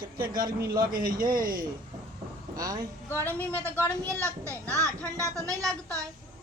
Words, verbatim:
कितने गर्मी लगे है ये आए? गर्मी में तो गर्मी लगता है ना, ठंडा तो नहीं लगता है।